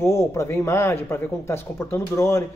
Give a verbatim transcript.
voo, para ver imagem, para ver como está se comportando o drone.